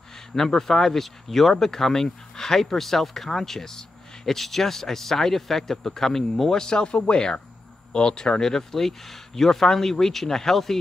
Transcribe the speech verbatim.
Number five is you're becoming hyper self-conscious. It's just a side effect of becoming more self-aware. Alternatively, you're finally reaching a healthy